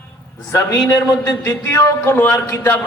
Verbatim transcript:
জমিনের মধ্যে দ্বিতীয় কোনো আর কিতাব